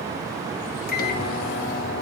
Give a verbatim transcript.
(no speech)